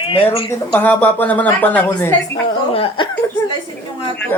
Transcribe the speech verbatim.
Meron din, mahaba pa naman ang panahon eh. Oo nga. Slice it yung nga to.